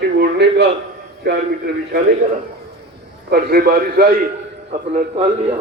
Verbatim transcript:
ओढ़ने का चार मीटर बिछाने का, पर से बारिश आई अपना ताल लिया।